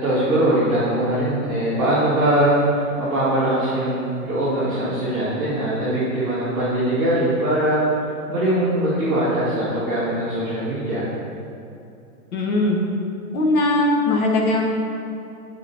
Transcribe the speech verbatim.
Ito siguro reklamo ko na rin, eh, paano ba mapapalakas yung loob ng isang estudyante na nabiktima ng panliligalig para muling magtiwala sa paggamit ng social media? Hmm. Una, mahalagang